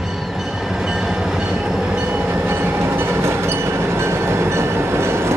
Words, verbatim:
(no speech)